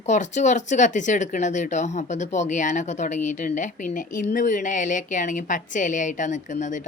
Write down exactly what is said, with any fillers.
കുറച്ച് കുറച്ച് കത്തിച്ചെടുക്കണത് കേട്ടോ. അപ്പോൾ ഇത് പുകയാനൊക്കെ തുടങ്ങിയിട്ടുണ്ട്. പിന്നെ ഇന്ന് വീണ ഇലയൊക്കെ ആണെങ്കിൽ പച്ച ഇലയായിട്ടാണ് നിൽക്കുന്നത് കേട്ടോ.